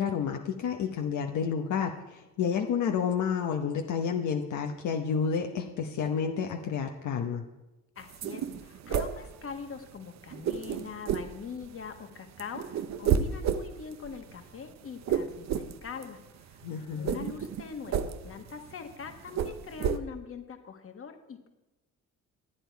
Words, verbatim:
aromática y cambiar de lugar. ¿Y hay algún aroma o algún detalle ambiental que ayude especialmente a crear calma? Así es. Aromas cálidos como canela, vainilla o cacao combinan muy bien con el café y transmiten calma. Uh-huh. La luz tenue y plantas cerca también crean un ambiente acogedor y